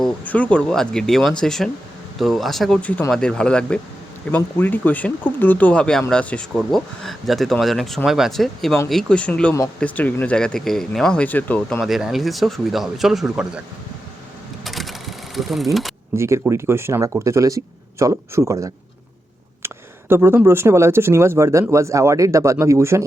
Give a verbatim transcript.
শুরু করব আজকে ডে ওয়ান সেশন। তো আশা করছি তোমাদের ভালো লাগবে এবং কুড়িটি কোয়েশ্চেন খুব দ্রুতভাবে আমরা শেষ করব যাতে তোমাদের অনেক সময় বাঁচে, এবং এই কোয়েশ্চেনগুলো মক টেস্টের বিভিন্ন জায়গা থেকে নেওয়া হয়েছে, তো তোমাদের অ্যানালিসিসেও সুবিধা হবে। চলো শুরু করা যাক। প্রথম দিন জিকের কুড়িটি কোয়েশ্চেন আমরা করতে চলেছি, চলো শুরু করা যাক। তো প্রথম প্রশ্নে বলা হচ্ছে, শ্রীনিবাস বর্ধন was awarded the Padma Vibhushan